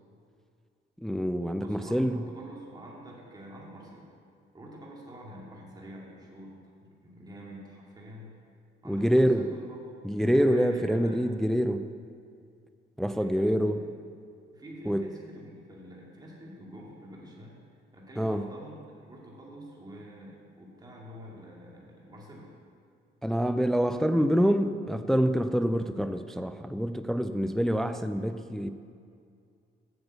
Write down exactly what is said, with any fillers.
وعندك بص، هو مارسيلو. روبرتو كارلوس وعندك عندك مارسيلو. روبرتو كارلوس طبعا يعني واحد سريع بيشوط جامد حرفيا. عندك وجيريرو. مارسيلو طبعا. جيريرو لعب في ريال مدريد، جيريرو، رافا جيريرو. في و... في ناس كتير في ال... في ناس كتير جم في الباك الشمال. انا بتكلم اه افضلهم روبرتو كارلوس و... وبتاع اللي هو ال- مارسيلو. انا ب- لو اختار من بينهم اختار، ممكن اختار روبرتو كارلوس. بصراحه روبرتو كارلوس بالنسبه لي هو احسن باك